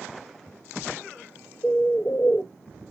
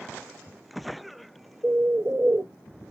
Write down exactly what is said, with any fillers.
(no speech)